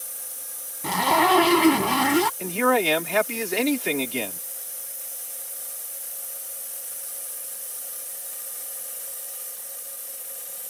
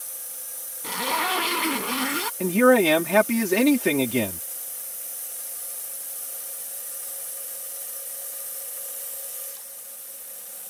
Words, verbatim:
And here I am, happy as anything again.